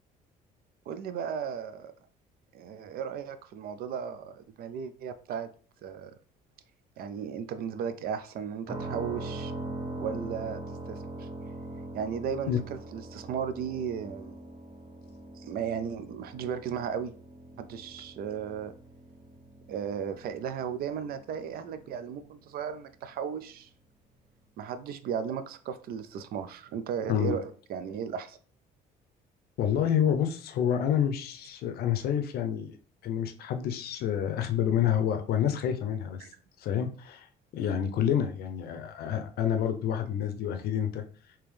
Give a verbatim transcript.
قول لي بقى، آه، ايه رأيك في المعضلة المالية بتاعت آه، يعني انت بالنسبة لك ايه احسن، ان انت تحوش ولا تستثمر؟ يعني دايما فكرة الاستثمار دي آه، ما يعني محدش بيركز معاها قوي. محدش آه، آه، فايق لها، ودايما هتلاقي اهلك بيعلموك وانت صغير انك تحوش. محدش بيعلمك ثقافة الاستثمار. انت ايه مم. رأيك؟ يعني ايه الأحسن؟ والله هو بص، هو انا مش انا شايف يعني ان مش محدش آه، اخد باله منها. هو هو الناس خايفه منها بس، فاهم؟ يعني كلنا يعني، آه، انا برضو واحد من الناس دي، واكيد انت.